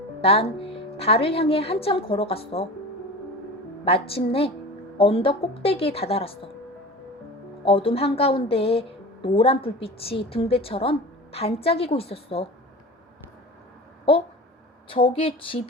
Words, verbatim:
난 달을 향해 한참 걸어갔어. 마침내 언덕 꼭대기에 다다랐어. 어둠 한가운데에 노란 불빛이 등대처럼 반짝이고 있었어. 어? 저기에 집이